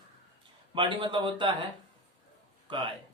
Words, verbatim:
बाडी मतलब होता है गाय।